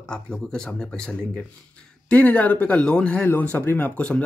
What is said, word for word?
आप लोगों के सामने पैसा लेंगे। तीन हजार रुपये का लोन है। लोन समरी में आपको समझा